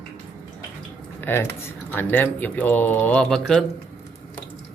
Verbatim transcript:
Evet, annem yapıyor. Oo, bakın.